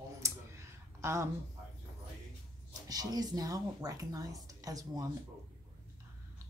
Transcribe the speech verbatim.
Um, she is now recognized as one